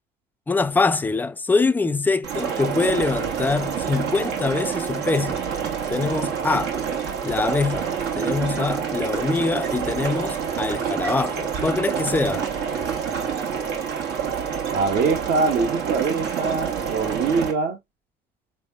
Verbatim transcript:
Una fácil, ¿ah? Soy un insecto que puede levantar cincuenta veces su peso. Tenemos A, la abeja, tenemos a la hormiga y tenemos al escarabajo. ¿Cuál crees que sea? Abeja, le dijiste abeja, hormiga.